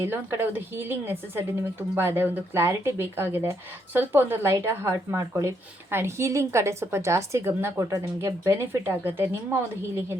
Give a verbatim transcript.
ಎಲ್ಲೊಂದು ಕಡೆ ಒಂದು ಹೀಲಿಂಗ್ ನೆಸೆಸರಿ ನಿಮಗೆ ತುಂಬ ಇದೆ, ಒಂದು ಕ್ಲಾರಿಟಿ ಬೇಕಾಗಿದೆ. ಸ್ವಲ್ಪ ಒಂದು ಲೈಟಾಗಿ ಹಾರ್ಟ್ ಮಾಡ್ಕೊಳ್ಳಿ ಆ್ಯಂಡ್ ಹೀಲಿಂಗ್ ಕಡೆ ಸ್ವಲ್ಪ ಜಾಸ್ತಿ ಗಮನ ಕೊಟ್ಟರೆ ನಿಮಗೆ ಬೆನಿಫಿಟ್ ಆಗುತ್ತೆ. ನಿಮ್ಮ ಒಂದು ಹೀಲಿಂಗ್